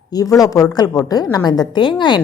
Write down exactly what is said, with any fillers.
இவ்வளோ பொருட்கள் போட்டு நம்ம இந்த தேங்காய்